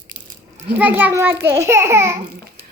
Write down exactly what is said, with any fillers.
Pakai mati.